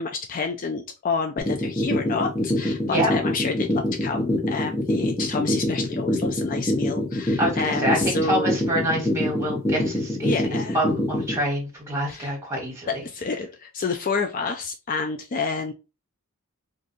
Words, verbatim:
much dependent on whether they're here or not, but yeah. um, I'm sure they'd love to come. Um, the, Thomas especially always loves a nice meal. I, was um, say, I think so, Thomas for a nice meal will get his, his, yeah. his bum on a train from Glasgow quite easily. That's it. So the four of us, and then